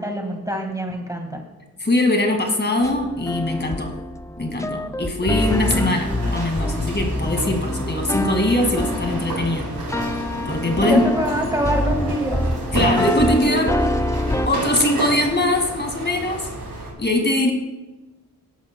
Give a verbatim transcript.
La montaña, me encanta. Fui el verano pasado y me encantó, me encantó. Y fui una semana a Mendoza, así que podés ir, por eso te digo, cinco días y vas a estar entretenido. Porque puedes... No te van a acabar con días. Claro, después te quedan otros cinco días más, más o menos, y ahí te